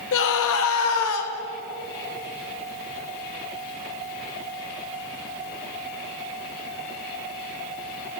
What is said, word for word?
(no speech)